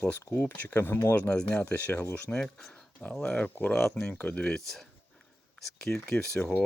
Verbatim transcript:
по скупчиками можна зняти ще глушник, але акуратненько, дивіться, скільки всього